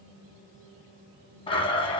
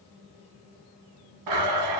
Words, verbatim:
(no speech)